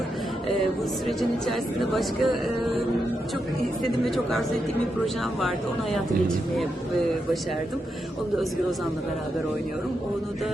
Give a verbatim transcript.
E, bu sürecin içerisinde başka e, çok istediğim ve çok arzu ettiğim bir projem vardı. Onu hayata geçirmeye e, başardım. Onu da Özgür Ozan'la beraber oynuyorum. Onu da